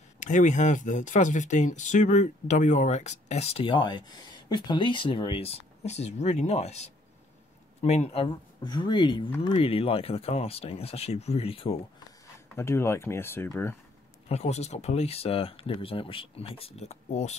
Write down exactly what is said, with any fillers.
Here we have the twenty fifteen Subaru W R X S T I with police liveries. This is really nice. I mean, I really, really like the casting. It's actually really cool. I do like me a Subaru. And of course, it's got police uh, liveries on it, which makes it look awesome.